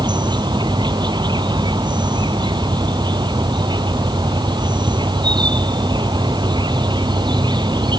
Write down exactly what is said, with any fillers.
(no speech)